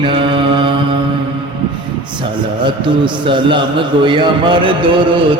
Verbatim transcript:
সালাতু সালাম গো আমার দরদ